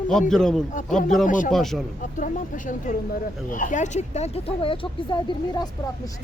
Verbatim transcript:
Abdurrahman, Abdurrahman, Abdurrahman Paşa'nın. Abdurrahman Paşa'nın torunları. Evet. Gerçekten Tetova'ya çok güzel bir miras bırakmışlar.